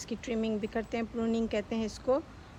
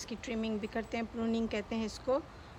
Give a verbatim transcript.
इसकी ट्रिमिंग भी करते हैं, प्रूनिंग कहते हैं इसको।